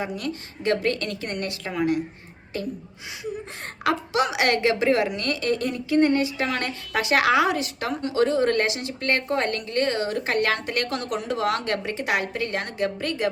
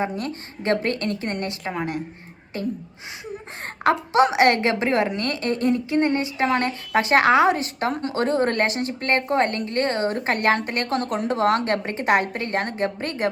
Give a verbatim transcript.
പറഞ്ഞ് ഗബ്രി എനിക്ക് നിന്നെ ഇഷ്ടമാണ് ടിങ്. അപ്പം ഗബ്രി പറഞ്ഞ് എനിക്ക് നിന്നെ ഇഷ്ടമാണ്, പക്ഷെ ആ ഒരു ഇഷ്ടം ഒരു റിലേഷൻഷിപ്പിലേക്കോ അല്ലെങ്കിൽ ഒരു കല്യാണത്തിലേക്കോ ഒന്ന് കൊണ്ടുപോകാൻ ഗബ്രിക്ക് താല്പര്യമില്ല എന്ന് ഗബ്രി